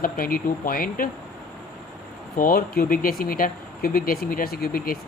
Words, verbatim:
मतलब twenty two point four cubic decimetre, cubic decimetre से cubic